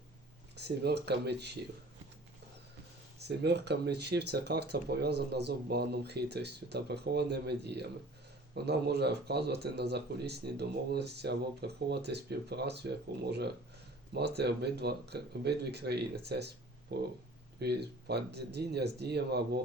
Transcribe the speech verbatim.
Сімерка мечів. Сімерка мечів – це карта пов'язана з обманом, хитрістю та прихованими діями. Вона може вказувати на закулісні домовленості або приховувати співпрацю, яку може мати обидва, обидві країни. Це співпадіння з діями або